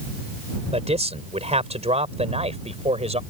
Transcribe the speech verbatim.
But Dyson would have to drop the knife before his